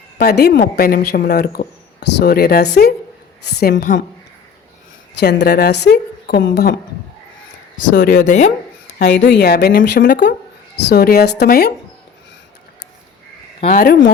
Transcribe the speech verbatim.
పది ముప్పై నిమిషముల వరకు. సూర్యరాశి సింహం, చంద్రరాశి కుంభం. సూర్యోదయం ఐదు యాభై నిమిషములకు, సూర్యాస్తమయం ఆరు